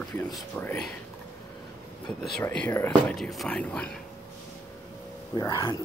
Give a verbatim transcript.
perfume spray. Put this right here if I do find one. We are hunting.